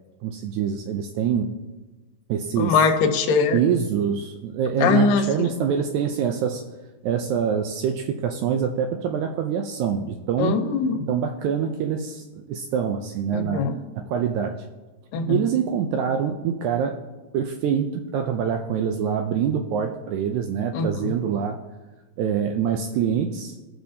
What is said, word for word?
como se diz, eles têm esses... Um market share. Isos. É, é ah, market share, mas também eles têm assim, essas, essas certificações até para trabalhar com aviação, de tão, uhum. tão bacana que eles estão, assim, né, na, uhum. na qualidade. Uhum. E eles encontraram um cara perfeito para trabalhar com eles lá, abrindo porta para eles, né, uhum. trazendo lá é, mais clientes.